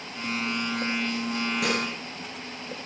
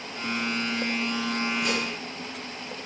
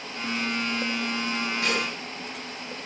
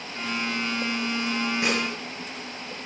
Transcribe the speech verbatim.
(no speech)